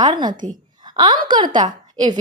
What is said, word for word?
નથી. આમ કરતાં એ